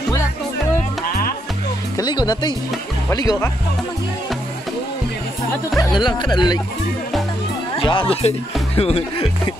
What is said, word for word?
Wala tungkol. Kaligo na tayo. Paligo ka? Ano lang ka na like. Yago.